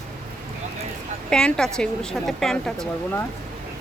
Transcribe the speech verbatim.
Pant আছে, এগুলোর সাথে প্যান্ট আছে। পারবো না।